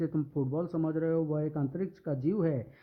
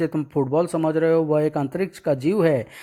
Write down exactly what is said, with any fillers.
तुम फुटबॉल समझ रहे हो, वह एक अंतरिक्ष का जीव है